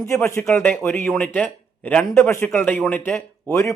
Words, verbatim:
അഞ്ച് പശുക്കളുടെ ഒരു യൂണിറ്റ്, രണ്ട് പശുക്കളുടെ യൂണിറ്റ്, ഒരു